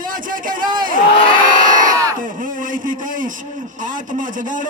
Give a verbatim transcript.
છે કે નહીં? તો હું અહીંથી કહીશ, આત્મા જગાડો.